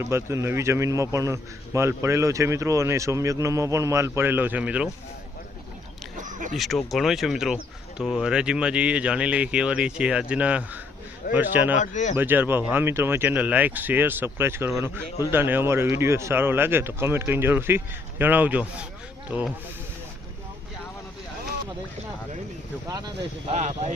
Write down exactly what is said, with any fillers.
બાદ નવી જમીનમાં પણ માલ પડેલો છે મિત્રો અને સોમયજ્ઞમાં પણ માલ પડેલો છે મિત્રો। સ્ટોક ઘણો છે મિત્રો। તો હરાજીમાં જઈએ જાણી લઈએ કેવા રહી છે આજના મરચાના બજાર ભાવ। હા મિત્રો મારી ચેનલ લાઇક શેર સબસ્ક્રાઈબ કરવાનું ભૂલતા નહીં। અમારો વિડીયો સારો લાગે તો કમેન્ટ કરીને જરૂરથી જણાવજો। તો